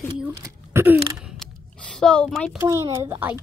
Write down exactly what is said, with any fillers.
to you. So my plan is I